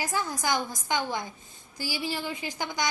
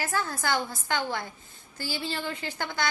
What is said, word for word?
ऐसा हंसा हंसता हुआ है। तो ये भी नहीं होगा विशेषता बता